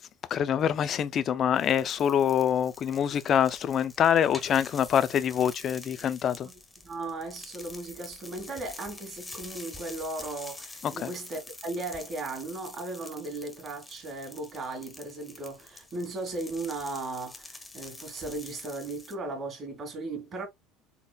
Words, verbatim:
credo di non aver mai sentito, ma è solo quindi musica strumentale o c'è anche una parte di voce di cantato? No, è solo musica strumentale, anche se comunque loro, in Ok. queste pedaliere che hanno, avevano delle tracce vocali, per esempio, non so se in una eh, fosse registrata addirittura la voce di Pasolini, però